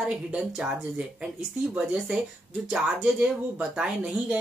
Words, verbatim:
सारे hidden charges है and इसी वजह से जो चार्जेज है वो बताए नहीं गए